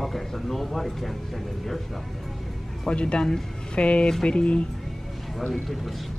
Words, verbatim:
Okay, so nobody can send in their stuff then. Pode dar febre.